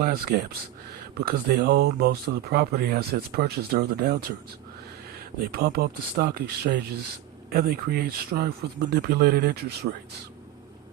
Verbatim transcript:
landscapes because they own most of the property assets purchased during the downturns. They pump up the stock exchanges and they create strife with manipulated interest rates.